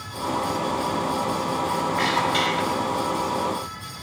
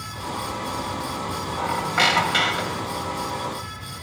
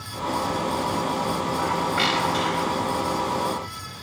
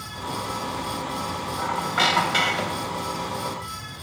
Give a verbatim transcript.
(no speech)